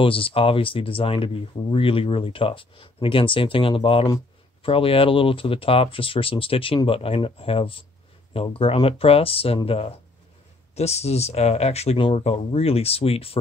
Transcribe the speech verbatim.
is obviously designed to be really, really tough. And again, same thing on the bottom. Probably add a little to the top just for some stitching, but I have, you know, grommet press, and uh, this is uh, actually going to work out really sweet for